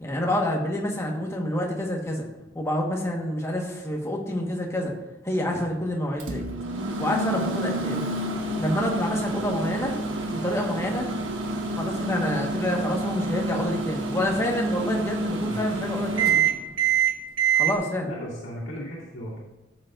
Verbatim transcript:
يعني انا بقعد على بالليل مثلا على الكمبيوتر من وقت كذا لكذا، وبقعد مثلا مش عارف في اوضتي من كذا لكذا، هي عارفه كل المواعيد دي وعارفه انا بفضل قد ايه. لما انا اطلع مثلا اوضه معينه بطريقه معينه، خلاص كده انا كده خلاص هو مش هيرجع اوضه تاني، وانا فعلا والله بجد بكون فعلا مش هيرجع اوضه تاني خلاص يعني. لا بس انا كده حته